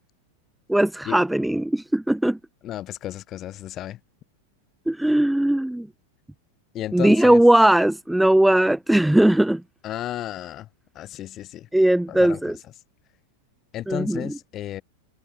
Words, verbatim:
What's Y- happening? No, pues cosas, cosas, se sabe. Y Dije entonces, was, no what. ah, ah, sí, sí, sí, Y pasaron entonces, cosas. ujú, Entonces, eh,